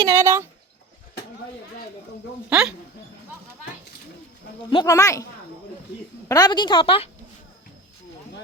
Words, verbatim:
นี่นะดองฮะมุกหน่อไม้ไปได้ไปกินข้าวปะ